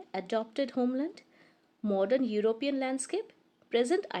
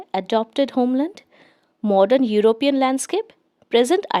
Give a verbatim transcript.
adopted homeland, modern European landscape, present